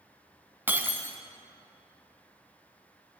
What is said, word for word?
(no speech)